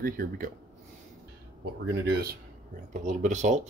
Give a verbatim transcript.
Here we go. What we're going to do is we're going to put a little bit of salt.